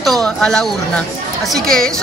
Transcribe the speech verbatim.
a la urna. Así que eso